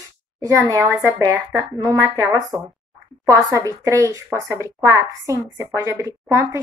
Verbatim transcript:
janelas abertas numa tela só. Posso abrir três? Posso abrir quatro? Sim, você pode abrir quantas